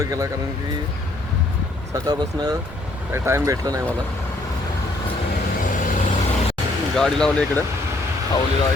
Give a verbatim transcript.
केला कारण की सकाळपासून काही टाईम भेटला नाही मला. गाडी लावली इकडं आवलीला.